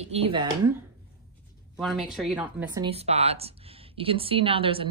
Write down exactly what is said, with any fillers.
even. You want to make sure you don't miss any spots. You can see now there's a